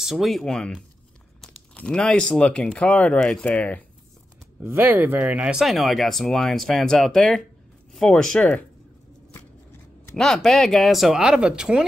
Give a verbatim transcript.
Sweet one. Nice looking card right there. Very, very nice. I know I got some Lions fans out there. For sure. Not bad, guys. So out of a twenty